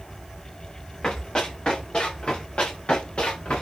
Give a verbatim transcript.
(no speech)